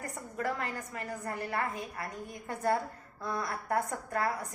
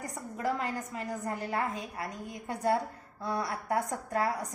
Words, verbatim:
ते सगळं minus minus झालेलं आहे आणि एक हजार आत्ता सतरा